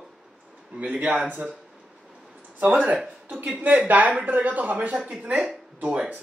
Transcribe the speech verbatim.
मिल गया आंसर, समझ रहे? तो कितने डायमीटर रहेगा तो हमेशा कितने, दो एक्स।